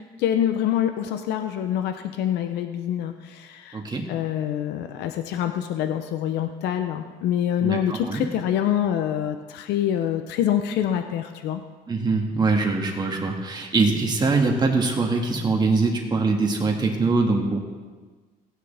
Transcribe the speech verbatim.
Africaine, vraiment au sens large, nord-africaine, maghrébine, OK. heu, elle s'attire un peu sur de la danse orientale, mais heu, non, des D'accord, trucs très ouais. terriens, heu, très, heu, très ancrés dans la terre, tu vois? Mmh mh. Ouais, je je vois je vois et et ça, il y a pas de soirées qui sont organisées? Tu parlais des soirées techno, donc bon